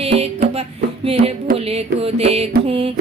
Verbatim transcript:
एक बार मेरे भोले को देखूं।